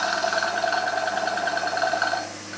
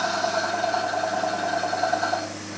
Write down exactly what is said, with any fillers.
(no speech)